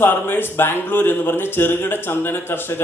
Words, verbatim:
farmers Bangalore എന്ന് പറഞ്ഞ ചെറുകിട ചന്ദന കർഷകർ